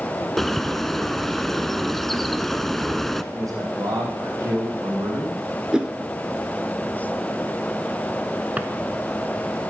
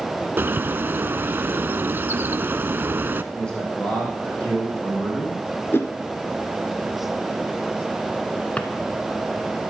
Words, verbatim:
Was that block field forward?